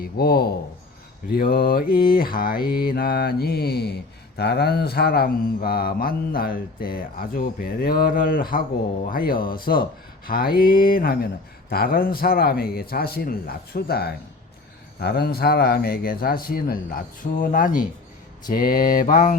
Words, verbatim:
이고 려이하이나니 다른 사람과 만날 때 아주 배려를 하고 하여서 하인 하면은 다른 사람에게 자신을 낮추다. 다른 사람에게 자신을 낮추나니 제방